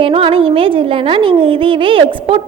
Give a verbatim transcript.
வேணும். ஆனால் இமேஜ் இல்லைன்னா நீங்கள் இதையவே எக்ஸ்போர்ட்